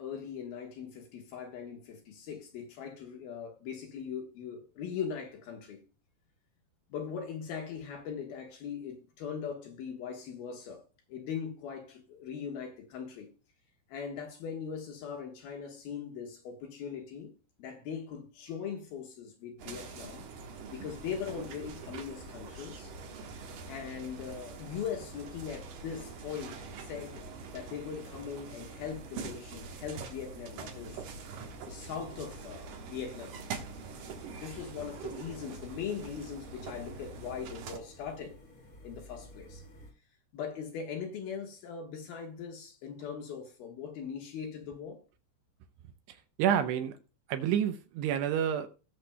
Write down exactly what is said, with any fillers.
early in nineteen fifty-five, nineteen fifty-six, they tried to uh, basically you, you reunite the country. But what exactly happened? It actually it turned out to be vice versa. It didn't quite reunite the country, and that's when U S S R and China seen this opportunity that they could join forces with Vietnam because they were already communist countries, and uh, U S looking at this point said that they will come in and help the nation, help Vietnam, that is the south of uh, Vietnam. This was one of the reasons, the main reasons which I look at why the war started in the first place. But is there anything else uh, beside this in terms of uh, what initiated the war? Yeah, I mean, I believe the another